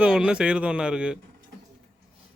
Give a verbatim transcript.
ஒன்று செய்கிறது ஒன்றா இருக்குது.